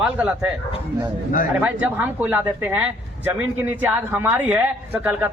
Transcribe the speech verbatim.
सवाल गलत है। अरे भाई जब हम कोयला देते हैं, जमीन के नीचे आग हमारी है तो कलकत्ता